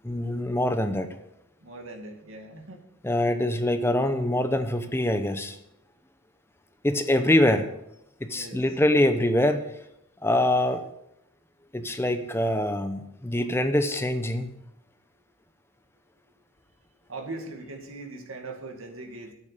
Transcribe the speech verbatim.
Mm, more than that. More than that, yeah. Uh, it is like around more than fifty, I guess. It's everywhere. It's Yes. literally everywhere. Uh, it's like uh, the trend is changing. Obviously, we can see this kind of uh, Gen Z gaze